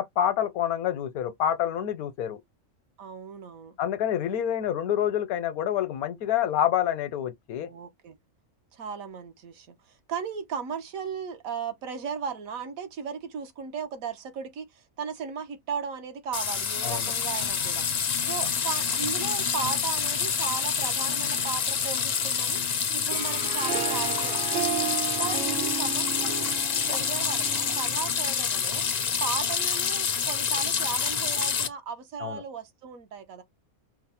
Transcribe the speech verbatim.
పాటల కోణంగా జూసారు. పాటల నుండి చూసారు. అవునవును. అందుకని రిలీజ్ అయిన రెండు రోజులకైనా కూడా వాళ్ళకి మంచిగా లాభాలనేటివి వచ్చి ఓకే. చాలా మంచి విషయం. కానీ ఈ కమర్షియల్ ఆహ్, ప్రెషర్ వలన అంటే చివరికి చూసుకుంటే ఒక దర్శకుడికి తన సినిమా హిట్ అవ్వడం అనేది కావాలి. ఏ అవును. రకంగా అయినా కూడా. సో, క ఇందులో పాట అనేది చాలా ప్రధానమైన పాత్ర పోషిస్తుందని ఇప్పుడు మనకి చాలా క్లారిటీ వచ్చింది. మరి ఈ కమర్షియల్ ప్రెషర్ వలన కళాపోధనలో పాటలను కొన్నిసార్లు త్యాగం చేయాల్సిన అవును. అవసరాలు వస్తూ ఉంటాయి కదా!